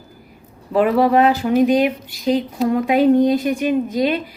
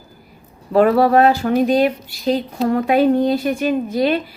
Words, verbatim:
বড় বাবা শনিদেব সেই ক্ষমতাই নিয়ে এসেছেন যে